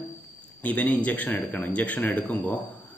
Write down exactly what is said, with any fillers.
ഇവന് ഇഞ്ചക്ഷൻ എടുക്കണം. ഇഞ്ചക്ഷൻ എടുക്കുമ്പോൾ